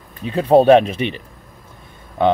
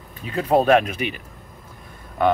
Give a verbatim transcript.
You could fold that and just eat it.